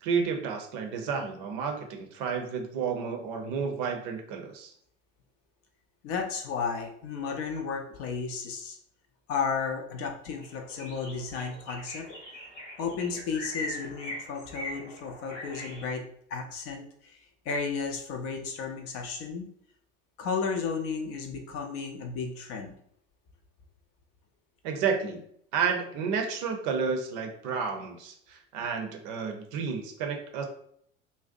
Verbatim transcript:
Creative tasks like design or marketing thrive with warmer or more vibrant colors. That's why modern workplaces are adopting flexible design concept, open spaces with neutral tones for focus and bright accent, areas for brainstorming session. Color zoning is becoming a big trend. Exactly. And natural colors like browns and uh, greens connect us